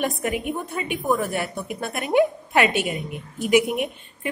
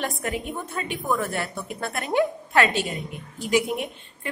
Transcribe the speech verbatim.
Plus करेंगे वो thirty four हो जाए तो कितना करेंगे थर्टी करेंगे। ई देखेंगे फिर